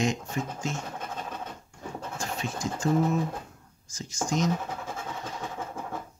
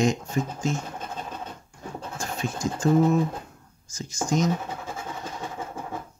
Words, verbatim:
fifty, fifty-two, sixteen,